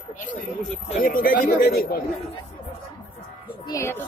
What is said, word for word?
Не, погоди, погоди. Не, я тут...